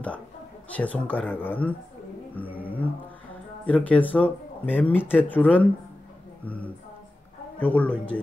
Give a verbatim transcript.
세 손가락은 음, 이렇게 해서 맨 밑에 줄은 음, 요걸로 이제